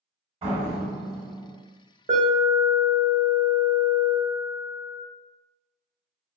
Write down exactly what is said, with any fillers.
(no speech)